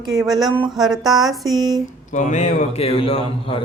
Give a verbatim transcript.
केवलं हर्तासि त्वमेव केवलं हर